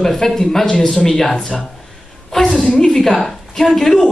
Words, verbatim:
perfetta immagine e somiglianza, questo significa che anche lui